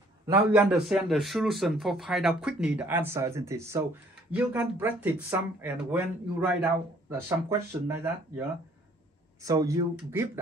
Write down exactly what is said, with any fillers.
Now you understand the solution for find out quickly the answer, isn't it? So you can practice some, and when you write out uh, some question like that, yeah. So you give the